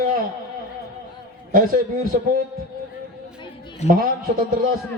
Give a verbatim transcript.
ऐसे वीर सपूत महान स्वतंत्रता